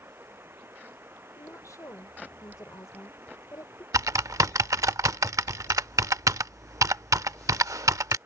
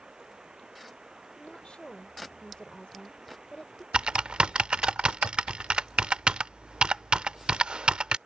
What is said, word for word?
Not sure, answered Arthur, but it